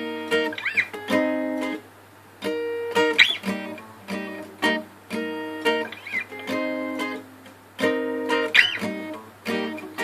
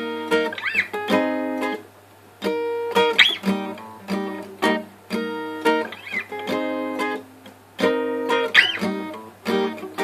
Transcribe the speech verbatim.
(no speech)